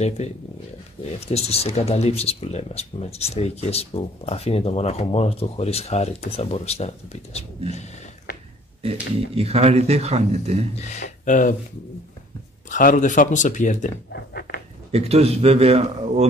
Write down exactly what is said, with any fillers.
Αυτές τις εγκαταλείψεις που λέμε, ας πούμε, τις θεϊκές που αφήνει το μονάχο μόνος του χωρίς χάρη, τι θα μπορούσατε να το πείτε, ας πούμε. Ε, η, η χάρη δεν χάνεται. Ε, χάρο de fapt nu se pierde. Εκτός βέβαια